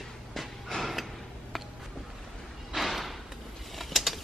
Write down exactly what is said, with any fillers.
(no speech)